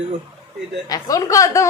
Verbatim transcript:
এখন কত